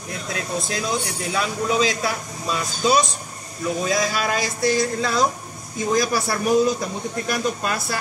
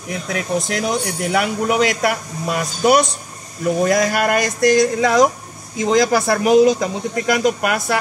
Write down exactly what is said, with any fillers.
entre coseno del ángulo beta más dos. Lo voy a dejar a este lado y voy a pasar módulos. Está multiplicando, pasa